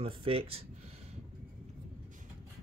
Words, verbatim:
effect.